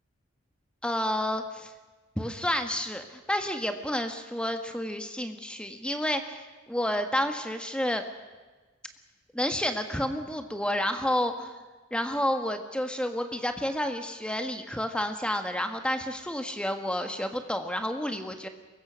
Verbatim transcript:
呃，不算是，但是也不能说出于兴趣，因为我当时是能选的科目不多，然后，然后我就是我比较偏向于学理科方向的，然后但是数学我学不懂，然后物理我觉得